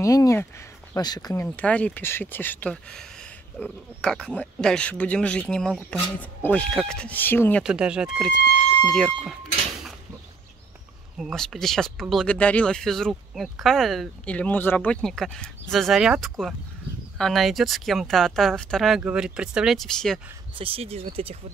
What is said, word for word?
мнение, ваши комментарии. Пишите, что как мы дальше будем жить, не могу понять. Ой, как-то сил нету даже открыть дверку. Господи, сейчас поблагодарила физрука или музработника за зарядку. Она идет с кем-то, а та вторая говорит, представляете, все соседи вот этих вот